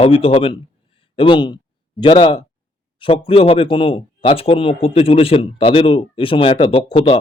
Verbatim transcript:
ধাবিত হবেন এবং যারা সক্রিয়ভাবে কোনো কাজকর্ম করতে চলেছেন তাদেরও এ সময় একটা দক্ষতা